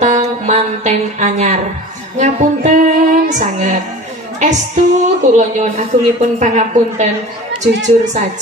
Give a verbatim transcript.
teng manten anyar. Ngapunten sanget. Estu kula nyuwun agungipun pangapunten, jujur saja